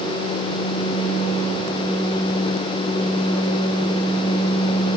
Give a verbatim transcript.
(no speech)